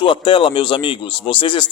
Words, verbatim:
Tua tela, meus amigos, vocês estão